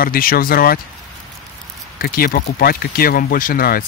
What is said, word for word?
еще взорвать. Какие покупать, какие вам больше нравятся.